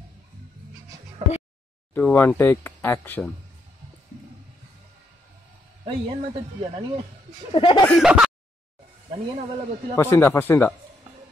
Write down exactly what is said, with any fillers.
Two, one, take action. Hey, ಏನು ಮಾತಾಡ್ತಿದ್ಯಾ ನನಗೆ? ನನಗೇನು ಅವೆಲ್ಲ ಗೊತ್ತಿಲ್ಲ. ಫಸ್ಟ್ ಇಂದ ಫಸ್ಟ್ ಇಂದ